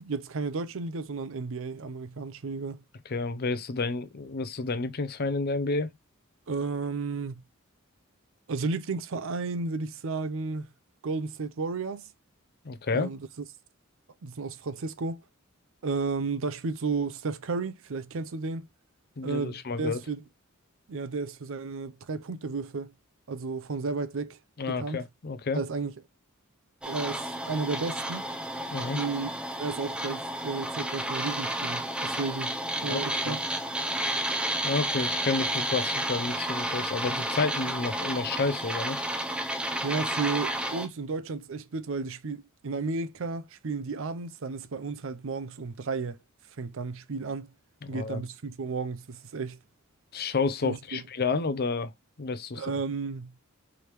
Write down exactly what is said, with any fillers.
Jetzt keine deutsche Liga, sondern N B A, amerikanische Liga. Okay, und wer ist so dein, was ist so dein Lieblingsverein in der N B A? Ähm, also Lieblingsverein würde ich sagen Golden State Warriors. Okay. Ähm, das ist, das sind aus Francisco. Ähm, da spielt so Steph Curry, vielleicht kennst du den. Ja, Äh, das schon mal der ist gehört. für, ja, der ist für seine Drei-Punkte-Würfe, also von sehr weit weg Ah, okay, bekannt. Er okay. ist eigentlich, er ist einer der Besten Mhm. und er ist auch gleich, äh, zählt gleich mein Lieblingsspieler. Deswegen, ja, ich bin. Ja, okay, ich kenne mich mit Basketball nicht so gut aus, aber die Zeiten sind noch immer scheiße, oder nicht? Ja, für uns in Deutschland ist echt blöd, weil die spielen in Amerika spielen die abends, dann ist bei uns halt morgens um drei fängt dann ein Spiel an und geht dann Ja. bis fünf Uhr morgens. Das ist echt Schaust du auf nicht die gut. Spiele an oder lässt du es dann? Ähm,